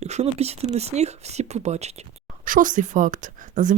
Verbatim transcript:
Якщо напісяти на сніг, всі побачать. Шостий факт. На землі